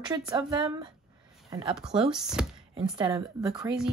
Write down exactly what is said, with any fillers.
portraits of them and up close instead of the crazy